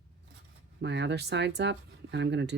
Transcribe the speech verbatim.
My other side's up, and I'm going to do